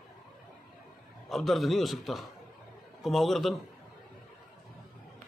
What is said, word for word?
अब दर्द नहीं हो सकता, कमाओ गर्दन।